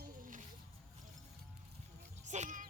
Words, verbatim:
Sen